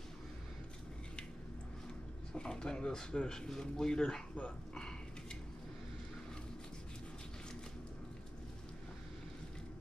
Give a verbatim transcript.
So I don't think this fish is a bleeder, but